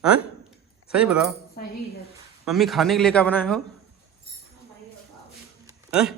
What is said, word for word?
हाँ सही बताओ। सही है। मम्मी खाने के लिए क्या बनाए हो?